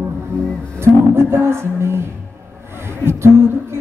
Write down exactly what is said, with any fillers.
Tu me das em mim e tudo que